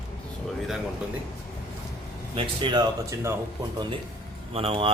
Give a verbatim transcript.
So ఈ విధంగా ఉంటుంది. నెక్స్ట్ ఇక్కడ ఒక చిన్న హుక్ ఉంటుంది. మనం